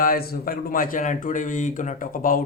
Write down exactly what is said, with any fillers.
Guys, welcome to my channel, and today we gonna talk about